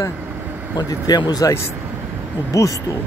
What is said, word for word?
onde temos a, o busto